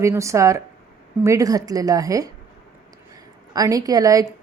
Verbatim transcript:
चवीनुसार मीठ घातलेलं आहे आणि याला एक